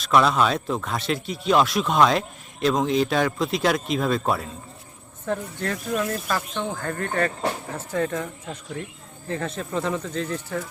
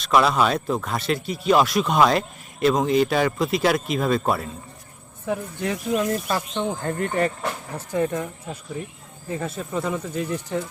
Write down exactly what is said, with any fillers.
করা হয় তো ঘাসের কি কি অসুখ হয় এবং এটার প্রতিকার কিভাবে করেন? স্যার, যেহেতু আমি পাকচং হাইব্রিড এক ঘাসটা এটা চাষ করি, এই ঘাসে প্রধানত যে জিনিসটা